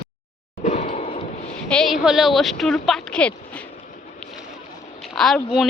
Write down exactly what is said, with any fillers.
এই হলো অষ্টুর পাট ক্ষেত আর বনে